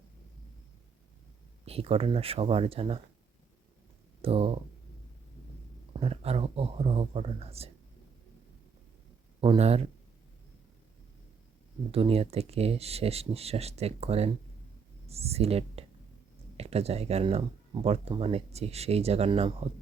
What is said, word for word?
এই ঘটনা সবার জানা। তো ওনার আরও অহরহ ঘটনা আছে। ওনার দুনিয়া থেকে শেষ নিঃশ্বাস ত্যাগ করেন সিলেট একটা জায়গার নাম, বর্তমানে সেই জায়গার নাম